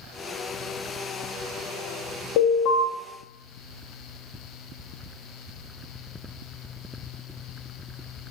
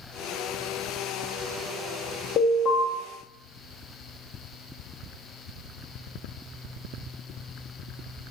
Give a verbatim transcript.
(no speech)